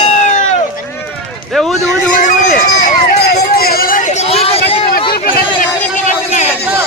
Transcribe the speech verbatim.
ஊது ஊது ஊது ஊது